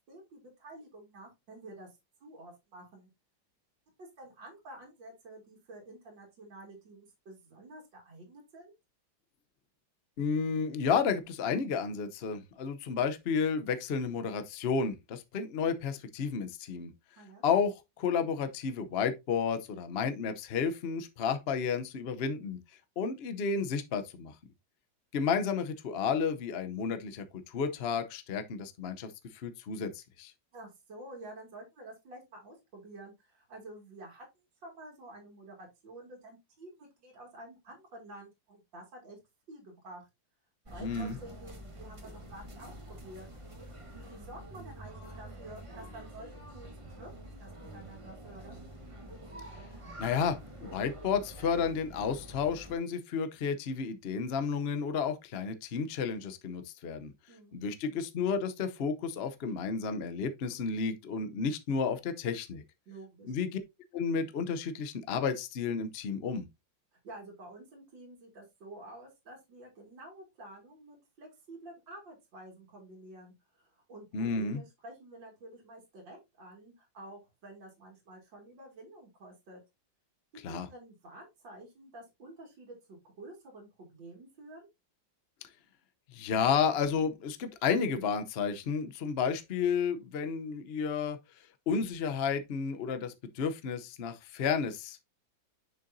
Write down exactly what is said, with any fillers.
dem die Beteiligung nach, wenn wir das zu oft machen. Gibt es denn andere Ansätze, die für internationale Teams besonders geeignet sind? Hm, ja, da gibt es einige Ansätze. Also zum Beispiel wechselnde Moderation. Das bringt neue Perspektiven ins Team. Ah ja. Auch kollaborative Whiteboards oder Mindmaps helfen, Sprachbarrieren zu überwinden und Ideen sichtbar zu machen. Gemeinsame Rituale wie ein monatlicher Kulturtag stärken das Gemeinschaftsgefühl zusätzlich. Ach so, ja, dann sollten wir das vielleicht mal ausprobieren. Also wir hatten schon mal so eine Moderation durch ein Teammitglied aus einem anderen Land und das hat echt viel gebracht. Mhm. Whiteboard-Techniken, die haben wir noch gar nicht ausprobiert. Wie sorgt man denn eigentlich dafür, dass dann solche Tools wirklich das Miteinander fördern? Naja, Whiteboards fördern den Austausch, wenn sie für kreative Ideensammlungen oder auch kleine Team-Challenges genutzt werden. Mhm. Wichtig ist nur, dass der Fokus auf gemeinsamen Erlebnissen liegt und nicht nur auf der Technik. Logisch. Wie geht ihr denn mit unterschiedlichen Arbeitsstilen im Team um? Ja, also bei uns im Team sieht das so aus, dass wir genaue Planung mit flexiblen Arbeitsweisen kombinieren. Und Probleme Mhm. sprechen wir natürlich meist direkt an, auch wenn das manchmal schon Überwindung kostet. Gibt es Klar. denn Warnzeichen, dass Unterschiede zu größeren Problemen führen? Ja, also es gibt einige Warnzeichen, zum Beispiel, wenn ihr Unsicherheiten oder das Bedürfnis nach Fairness